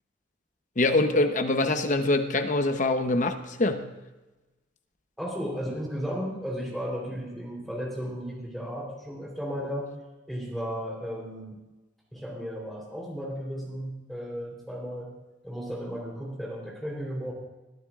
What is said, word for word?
Ja, und, und aber was hast du dann für Krankenhauserfahrungen gemacht bisher? Ach so, also insgesamt, also ich war natürlich wegen Verletzungen jeglicher Art schon öfter mal da. Ich war, ähm, ich habe mir mal das Außenband gerissen, äh, zweimal. Da muss dann immer geguckt werden, ob der Knöchel gebrochen ist.